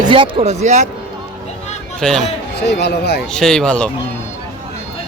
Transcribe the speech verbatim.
জিয়াদ করো জিয়াদ সেই সেই ভালো ভাই সেই ভালো